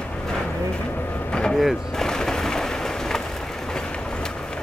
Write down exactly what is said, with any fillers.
It is.